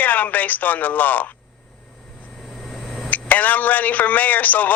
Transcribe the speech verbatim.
at them based on the law. And I'm running for mayor, so